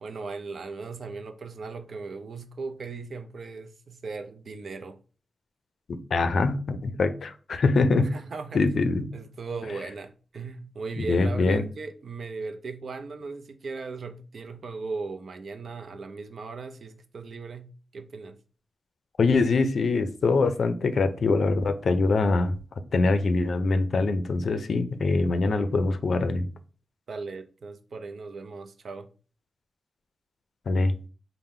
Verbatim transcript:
Bueno, al, al menos a mí en lo personal lo que me busco casi siempre es ser dinero. Ajá, exacto. Sí, sí, sí. Estuvo buena. Muy bien, la Bien, verdad bien. que me divertí jugando. No sé si quieras repetir el juego mañana a la misma hora, si es que estás libre. ¿Qué opinas? Oye, sí, sí, estuvo bastante creativo, la verdad. Te ayuda a, a tener agilidad mental. Entonces, sí, eh, mañana lo podemos jugar, ¿vale? Dale, entonces por ahí nos vemos. Chao. ¿Vale?